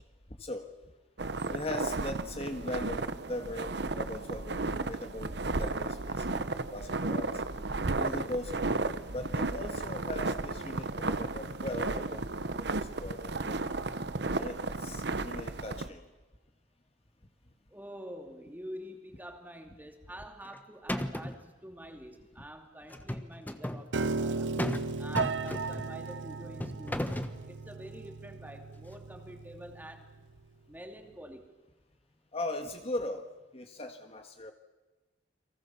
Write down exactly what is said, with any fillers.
So it has that same blend of flavor double chocolate with a bold flavors with classic nuts and the dose of it. But it also has this unique flavor of well it's really touching. Oh, you really pick up my interest. I'll have to add that to my list. I'm currently in my middle of the saga and customized Pujo in studio. It's a very different vibe, more comfortable and melancholic. Oh, and Seguro, he is such a master